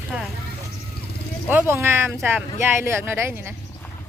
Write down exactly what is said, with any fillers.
ค่ะโอ้ยบ่งามจ้ะยายเลือกเนาะได้นี่นะ